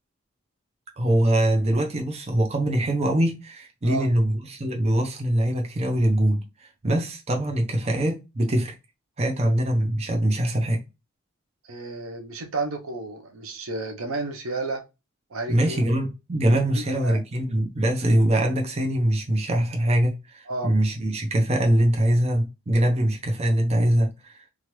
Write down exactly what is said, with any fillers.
هو دلوقتي بُص، هو company حلو أوي، ليه؟ آه. لإنه بيوصّل بيوصّل اللعيبة كتير أوي للجون، بس طبعًا الكفاءات بتفرق، الكفاءات عندنا مش قد مش أحسن حاجة. آآ مش أنتم عندكم مش جمال موسيالا وهاري ماشي، كين جمال جمال محترفين موسيالا وهاري كفاءة. كين، بس يبقى عندك ساني مش مش أحسن حاجة، آه. مش مش الكفاءة اللي أنت عايزها، جنابري مش الكفاءة اللي أنت عايزها.